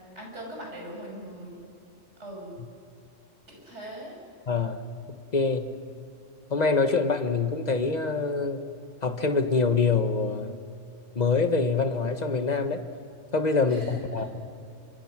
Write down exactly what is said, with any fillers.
ăn cơm các bạn đầy đủ mọi người. Ừ, kiểu thế. Ờ, ok. Hôm nay nói chuyện bạn mình cũng thấy ờ, học thêm được nhiều điều ờ, mới về văn hóa trong miền Nam đấy. Thôi bây giờ mình phải